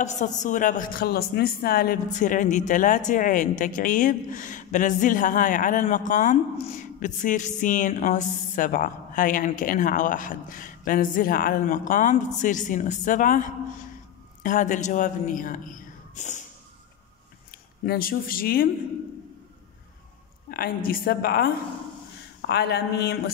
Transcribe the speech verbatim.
أبسط صورة بتخلص من السالب بتصير عندي ثلاثة عين تكعيب، بنزلها هاي على المقام بتصير س أس سبعة، هاي يعني كأنها على واحد، بنزلها على المقام بتصير س أس سبعة. هذا الجواب النهائي. بدنا نشوف جيم. عندي سبعة على ميم